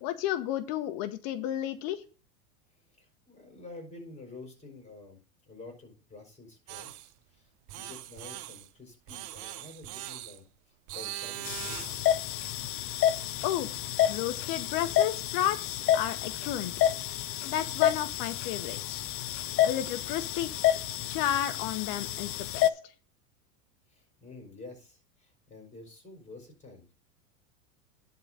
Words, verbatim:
What's your go to vegetable lately? Well, I've been roasting uh, a lot of Brussels sprouts. They get nice and crispy and add a little uh, balsamic flavor. Oh, roasted Brussels sprouts are excellent. That's one of my favorites. A little crispy char on them is the best. Mm, yes, and they're so versatile.